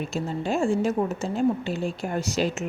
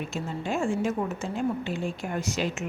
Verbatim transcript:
ഒഴിക്കുന്നുണ്ട്. അതിൻ്റെ കൂടെ തന്നെ മുട്ടയിലേക്ക് ആവശ്യമായിട്ടുള്ള